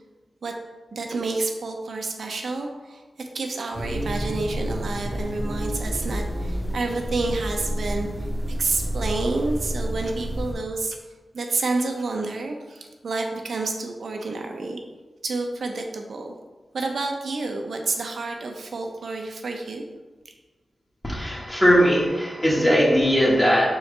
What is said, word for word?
What that makes folklore special? It keeps our imagination alive and reminds us not everything has been explained. So when people lose that sense of wonder, life becomes too ordinary, too predictable. What about you? What's the heart of folklore for you? For me, it's the idea that